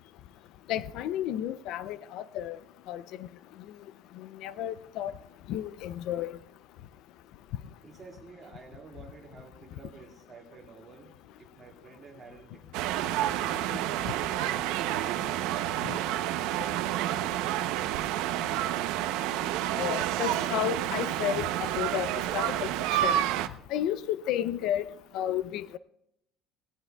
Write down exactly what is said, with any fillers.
Like finding a new favorite author or genre you never thought you'd enjoy. Precisely, I never wanted to have picked up a sci-fi novel if my friend hadn't recommended it. That's how I felt about the historical fiction. I used to think it uh, would be dry.